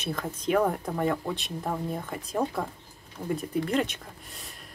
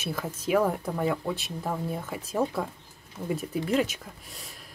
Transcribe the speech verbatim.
очень хотела. Это моя очень давняя хотелка. Где ты, Бирочка?